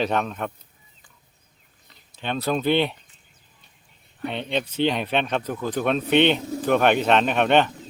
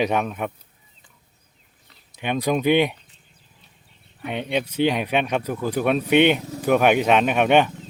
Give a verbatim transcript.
ไปทำนะครับแถมส่งฟรีให้ เอฟ ซี ให้แฟนครับทุกคนทุกคนฟรีทั่วภาคอีสานนะครับเด้อ